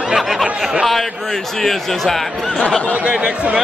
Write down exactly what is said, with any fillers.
I agree. She is just hot. Okay, next semester.